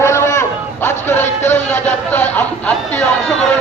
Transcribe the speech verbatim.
বলবো আজকের এই তেলেঙ্গা যাত্রায় আপনি অংশগ্রহণ